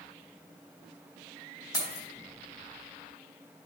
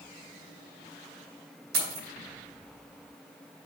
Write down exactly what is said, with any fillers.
(no speech)